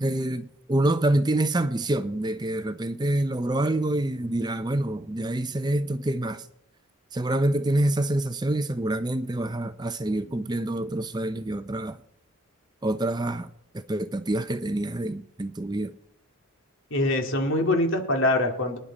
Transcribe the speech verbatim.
eh, uno también tiene esa ambición de que de repente logró algo y dirá, bueno, ya hice esto, ¿qué más? Seguramente tienes esa sensación y seguramente vas a, a seguir cumpliendo otros sueños y otras, otras expectativas que tenías en, en tu vida. Y son muy bonitas palabras, Juan.